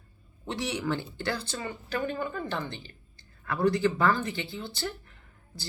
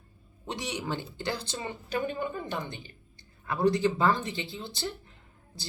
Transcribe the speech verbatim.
ওদিকে মানে এটা হচ্ছে মোটামুটি মনে করেন ডান দিকে, আবার ওদিকে বাম দিকে কি হচ্ছে যে